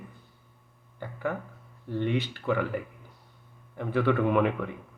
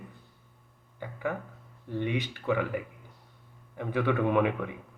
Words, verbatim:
একটা লিস্ট করার লাগে আমি যতটুকু মনে করি।